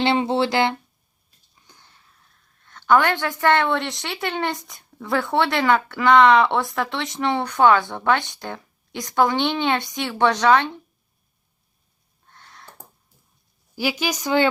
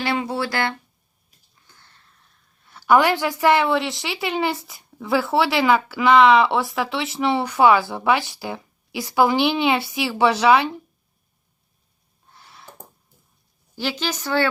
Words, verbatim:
буде. Але вже ця його рішительність виходить на, на остаточну фазу, бачите? Ісполнення всіх бажань. Якесь своє